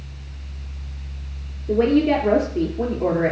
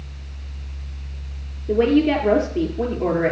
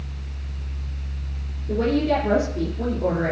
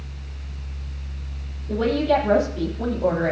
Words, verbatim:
So when do you get roast beef when you order it